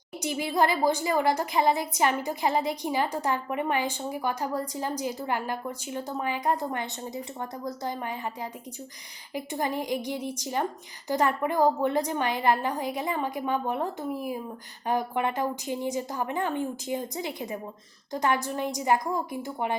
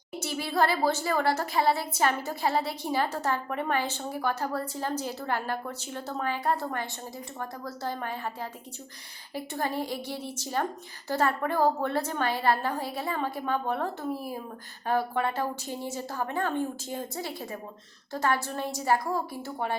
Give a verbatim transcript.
টিভির ঘরে বসলে ওরা তো খেলা দেখছে, আমি তো খেলা দেখি না। তো তারপরে মায়ের সঙ্গে কথা বলছিলাম, যেহেতু রান্না করছিল তো মা একা, তো মায়ের সঙ্গে তো একটু কথা বলতে হয়, মায়ের হাতে হাতে কিছু একটুখানি এগিয়ে দিচ্ছিলাম। তো তারপরে ও বলল যে মায়ের রান্না হয়ে গেলে আমাকে মা বলো, তুমি কড়াটা উঠিয়ে নিয়ে যেতে হবে না, আমি উঠিয়ে হচ্ছে রেখে দেবো। তো তার জন্য এই যে দেখো কিন্তু কড়াই